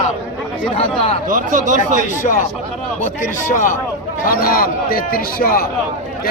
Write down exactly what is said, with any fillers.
তিন হাজার একত্রিশশো বত্রিশশো সাধারণ তেত্রিশশো